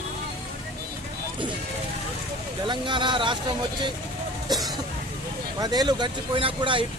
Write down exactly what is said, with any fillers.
తెలంగాణ రాష్ట్రం వచ్చి పదేళ్ళు గడిచిపోయినా కూడా